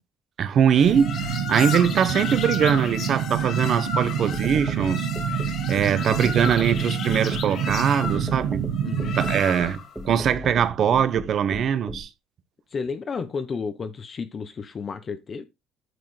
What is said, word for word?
É ruim, ainda ele tá sempre brigando ali, sabe? Tá fazendo as pole positions, é, tá brigando ali entre os primeiros colocados, sabe? Tá, é, consegue pegar pódio, pelo menos. Você lembra quanto, quantos títulos que o Schumacher teve?